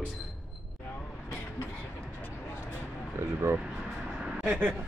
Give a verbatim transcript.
Crazy, bro.